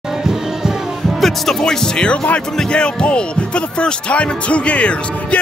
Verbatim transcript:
Vince the Voice here, live from the Yale Bowl for the first time in two years. Yale